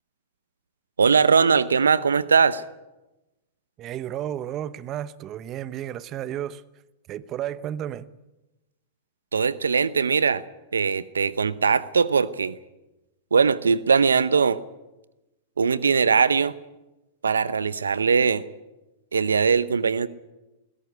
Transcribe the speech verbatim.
Hola Ronald, ¿qué más? ¿Cómo estás? Hey, bro, bro, ¿qué más? Todo bien, bien, gracias a Dios. ¿Qué hay por ahí? Cuéntame. Todo excelente, mira, eh, te contacto porque, bueno, estoy planeando un itinerario para realizarle el día del cumpleaños